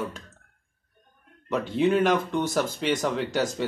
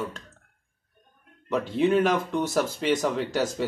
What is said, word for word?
But union of two subspace of vector space